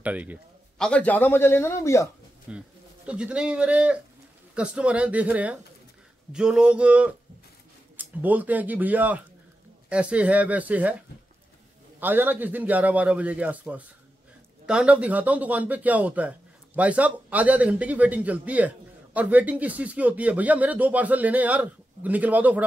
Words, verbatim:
देखिए अगर ज्यादा मजा लेना ना भैया, तो जितने भी मेरे कस्टमर हैं देख रहे हैं, जो लोग बोलते हैं कि भैया ऐसे है वैसे है, आ जाना किस दिन ग्यारह बारह बजे के आसपास, तांडव दिखाता हूँ दुकान पे क्या होता है। भाई साहब आधे आधे घंटे की वेटिंग चलती है, और वेटिंग किस चीज की होती है भैया, मेरे दो पार्सल लेने यार, निकलवा दो फटाफट।